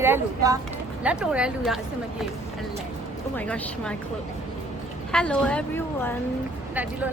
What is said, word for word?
Let look, let go. Let look. I see my game. Oh my gosh, my clothes. Hello everyone.